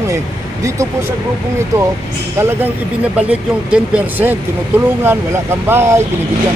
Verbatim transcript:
Dito po sa grupong ito, talagang ibinabalik yung ten percent. Tinutulungan, wala kang bahay, binibigyan